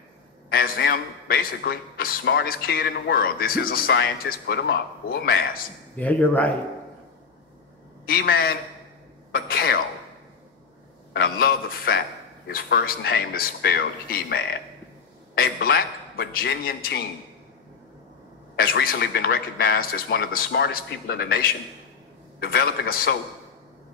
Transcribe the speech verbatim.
As him, basically, the smartest kid in the world. This is a scientist, put him up, or a mask. Yeah, you're right. Eman Bakel. And I love the fact his first name is spelled He-Man. A black Virginian teen has recently been recognized as one of the smartest people in the nation, developing a soap